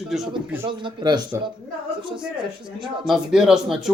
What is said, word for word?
Przyjdziesz kupisz resztę. No, kupię resztę. Nazbierasz na ciuch.